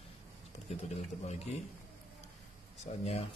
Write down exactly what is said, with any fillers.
Seperti itu, kita tutup lagi. Saatnya